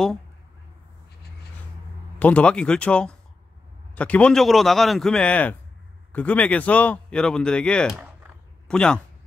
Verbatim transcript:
돈 더 받긴 그렇죠. 자, 기본적으로 나가는 금액, 그 금액에서 여러분들에게 분양